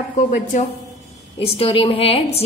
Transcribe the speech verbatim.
आपको बच्चों, स्टोरी में है